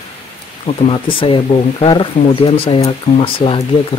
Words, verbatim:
otomatis saya bongkar, kemudian saya kemas lagi agar